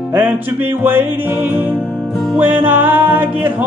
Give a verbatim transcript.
and to be waiting when I get home.